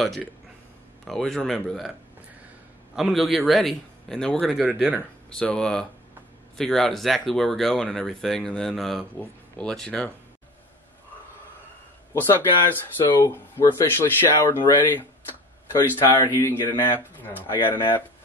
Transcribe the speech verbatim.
budget. Always remember that. I'm going to go get ready, and then we're going to go to dinner. So, uh, figure out exactly where we're going and everything, and then uh, we'll, we'll let you know. What's up, guys? So, we're officially showered and ready. Cody's tired. He didn't get a nap. No. I got a nap.